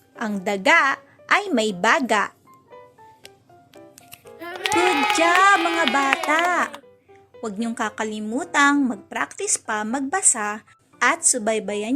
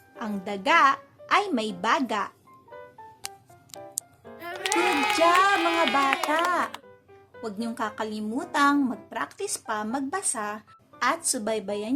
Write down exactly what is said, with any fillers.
Ang daga ay may baga. Good job mga bata! Huwag niyong kakalimutang mag-practice pa magbasa at subaybayan